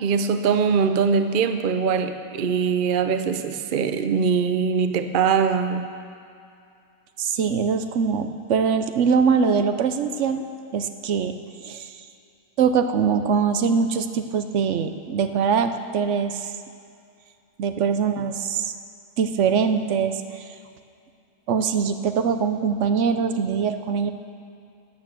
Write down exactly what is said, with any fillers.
Y eso toma un montón de tiempo igual y a veces este, ni, ni te pagan. Sí, eso es como, pero el- y lo malo de lo presencial es que toca como conocer muchos tipos de, de caracteres, de personas diferentes, o si te toca con compañeros, lidiar con ellos